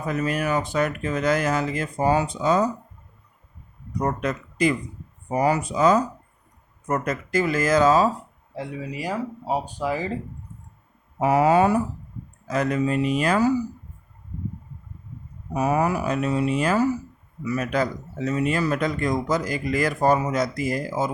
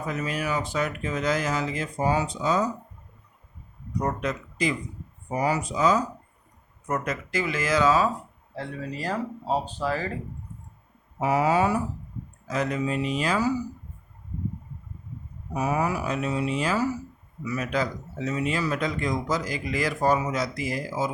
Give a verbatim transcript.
aluminium oxide के बजाय यहाँ लिखिए forms a protective forms a protective layer of aluminium oxide on aluminium on aluminium metal aluminium metal के ऊपर एक लेयर फॉर्म हो जाती है और